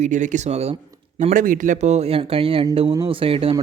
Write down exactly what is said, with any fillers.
വീഡിയോയിലേക്ക് സ്വാഗതം. നമ്മുടെ വീട്ടിലപ്പോൾ കഴിഞ്ഞ രണ്ട് മൂന്ന് ദിവസമായിട്ട് നമ്മൾ